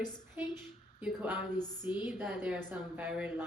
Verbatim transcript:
This page, you could already see that there are some very